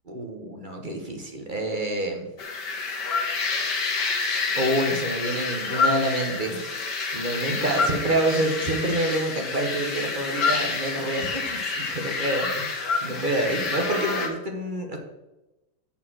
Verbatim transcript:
Uh, no, qué difícil. Eh... Uy, no se me viene ninguna a la mente. Me, me encanta, siempre hago eso, siempre me preguntan cuál es tu película favorita, no me voy a... No puedo, no puedo. No es porque me gusten